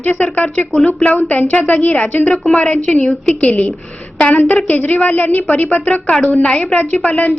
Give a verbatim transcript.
राज्य सरकारचे कुलूप लावून त्यांच्या जागी राजेंद्र कुमार यांची नियुक्ती केली। त्यानंतर केजरीवाल यांनी परिपत्रक काढून नायब राज्यपालांच्या